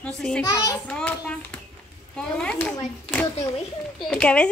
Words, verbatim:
no se sí. seca la ropa. ¿Todo eso? Porque a veces